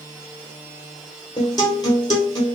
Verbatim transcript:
(no speech)